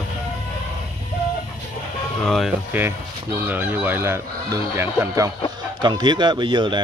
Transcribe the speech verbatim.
Rồi ok, vô ngờ như vậy là đơn giản thành công. Cần thiết á, bây giờ là